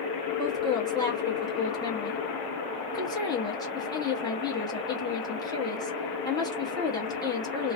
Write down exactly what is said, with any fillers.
Both girls laughed over the old memory. Concerning which, if any of my readers are ignorant and curious, I must refer them to Anne's early